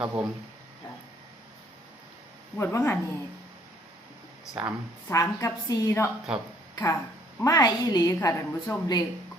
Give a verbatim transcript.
ครับผมหมดว่างันนี่สามสามกับสี่เนาะครับค่ะมาอีหลีค่ะท่านผู้ชมเลข